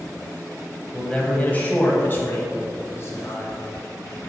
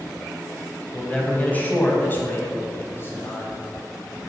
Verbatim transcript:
We'll never get a short this rate. It's not